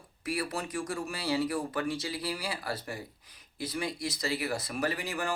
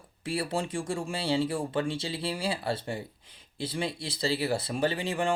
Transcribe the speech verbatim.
P upon Q के रूप में, यानी कि ऊपर नीचे लिखी हुई है। आज पे इसमें इस तरीके का सिंबल भी नहीं बना